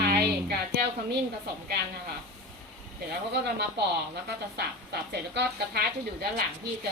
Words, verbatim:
ไทยกับแก้วขมิ้นผสมกันนะคะเสร็จแล้วเขาก็จะมาปอกแล้วก็จะสับสับเสร็จแล้วก็กระทะจะอยู่ด้านหลังที่จะ